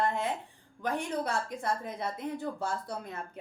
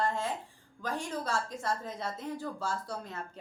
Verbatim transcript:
है वही लोग आपके साथ रह जाते हैं जो वास्तव में आपके